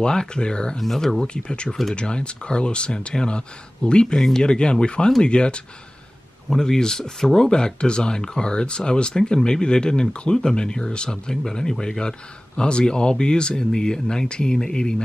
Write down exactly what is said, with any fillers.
Black there, another rookie pitcher for the Giants, Carlos Santana, leaping yet again. We finally get one of these throwback design cards. I was thinking maybe they didn't include them in here or something, but anyway, you got Ozzie Albies in the nineteen eighty-nine